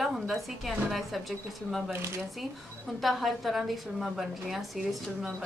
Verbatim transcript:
ਹੁੰਦਾ ਸੀ ਕਿ NRI subject ਤੇ ਫਿਲਮਾਂ ਬਣ ਰਹੀਆਂ ਸੀ। ਹੁਣ ਤਾਂ ਹਰ ਤਰ੍ਹਾਂ ਦੀ ਫਿਲਮਾਂ ਬਣ ਰਹੀਆਂ, ਸੀਰੀਜ਼ ਫਿਲਮਾਂ